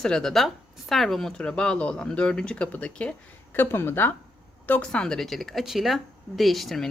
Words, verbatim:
Sırada da servo motora bağlı olan dördüncü kapıdaki kapımı da doksan derecelik açıyla değiştirmeni